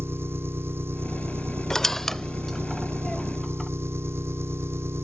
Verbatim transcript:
(no speech)